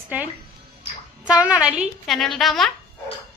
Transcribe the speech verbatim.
style চাও না Rilee চ্যানেলটা আমার